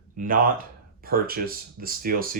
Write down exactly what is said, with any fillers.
not purchase the SteelSeries